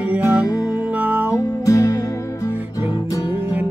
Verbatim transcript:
ยังเหงายังเหมือน